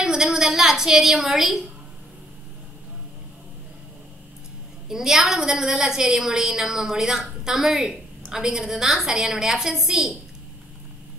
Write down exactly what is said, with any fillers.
முதன் முதல்ல அச்சேரிய மொழி இந்தியாவுல முதன் முதல்ல அச்சேரிய மொழி நம்ம மொழிதான் தமிழ் அப்படிங்கிறது தான் சரியான விடை. Option C.